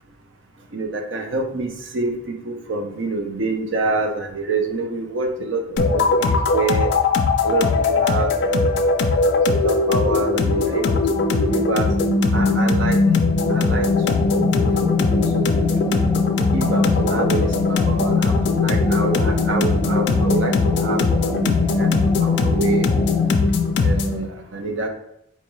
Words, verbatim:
you know, that can help me save people from, you know, dangers and the rest. You know, we watch a lot of movies where a lot of people have uh, superpowers and they're able to deliver. And I like, I like to, to if I was to have a superpower, I would like, I would, I would, I would, I would like to have that kind of power where uh, I can either